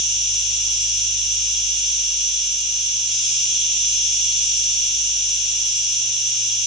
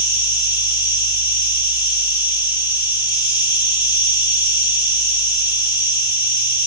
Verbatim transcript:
(no speech)